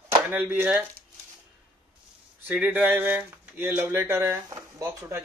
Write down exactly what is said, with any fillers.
panel भी है, CD drive है, ये लव लेटर है, बॉक्स उठा